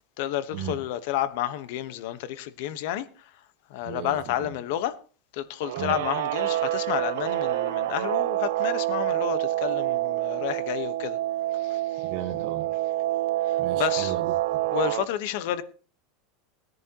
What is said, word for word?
تقدر مم. تدخل تلعب معاهم جيمز لو انت ليك في الجيمز يعني. آه، لا بعد ما تتعلم اللغة تدخل تلعب معاهم جيمز، فهتسمع الألماني من من أهله وهتمارس معاهم اللغة وتتكلم رايح جاي وكده. جامد أوي. ماشي، بس حلوة دي. والفترة دي شغال